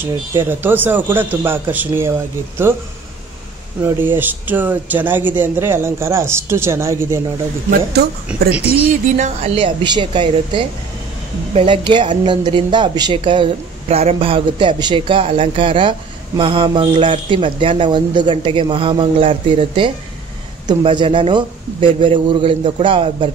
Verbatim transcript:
ನೃತ್ಯ ರಥೋತ್ಸವ ಕೂಡ ತುಂಬ ಆಕರ್ಷಣೀಯವಾಗಿತ್ತು. ನೋಡಿ ಎಷ್ಟು ಚೆನ್ನಾಗಿದೆ ಅಂದರೆ ಅಲಂಕಾರ ಅಷ್ಟು ಚೆನ್ನಾಗಿದೆ ನೋಡೋದಕ್ಕೆ. ಮತ್ತು ಪ್ರತಿದಿನ ಅಲ್ಲಿ ಅಭಿಷೇಕ ಇರುತ್ತೆ. ಬೆಳಗ್ಗೆ ಹನ್ನೊಂದರಿಂದ ಅಭಿಷೇಕ ಪ್ರಾರಂಭ ಆಗುತ್ತೆ. ಅಭಿಷೇಕ, ಅಲಂಕಾರ, ಮಹಾಮಂಗಳಾರತಿ. ಮಧ್ಯಾಹ್ನ ಒಂದು ಗಂಟೆಗೆ ಮಹಾಮಂಗಳಾರತಿ ಇರುತ್ತೆ. ತುಂಬ ಜನನು ಬೇರೆ ಬೇರೆ ಊರುಗಳಿಂದ ಕೂಡ ಬರ್ತಾರೆ.